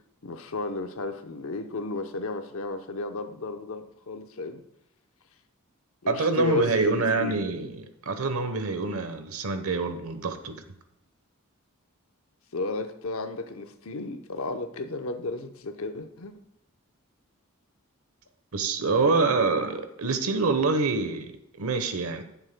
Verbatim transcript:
المشروع اللي مش عارف اللي ايه، كله مشاريع مشاريع مشاريع، ضرب ضرب ضرب خالص، فاهم؟ مش اعتقد ان هم تيم مش تيم بيهيئونا يعني تيم. اعتقد ان هم بيهيئونا للسنه الجايه برضه من الضغط وكده. سؤالك انت عندك الستيل طلع لك كده مادة لازم تذاكرها. بس هو الستيل والله ماشي يعني.